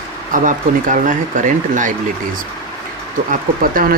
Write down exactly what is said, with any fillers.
अब आपको निकालना है करेंट लायबिलिटीज़। तो आपको पता होना